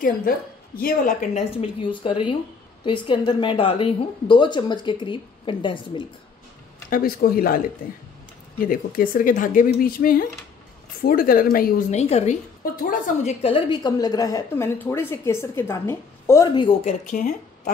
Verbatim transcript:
के अंदर ये वाला कंडेंस्ड मिल्क यूज़ कर रही हूँ। तो इसके अंदर मैं डाल रही हूँ दो चम्मच के करीब कंडेंस्ड मिल्क। अब इसको हिला लेते हैं। ये देखो केसर के धागे भी बीच में हैं। फूड कलर मैं यूज़ नहीं कर रही, और थोड़ा सा मुझे कलर भी कम लग रहा है तो मैंने थोड़े से केसर के दाने और भिगो के रखे हैं